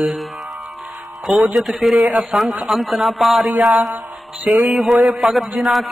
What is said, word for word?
खोजत फिरे असंख अंत न पारिया, सेई होए भगत जिना